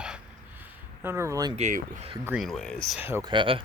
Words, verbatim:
Overland Gate Greenways, okay.